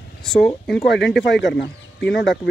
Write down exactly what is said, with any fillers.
सो so, इनको identify करना, तीनों डक